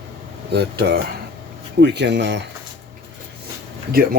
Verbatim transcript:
that uh, we can uh, get more